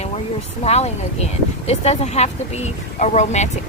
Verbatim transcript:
where you're smiling again. This doesn't have to be a romantic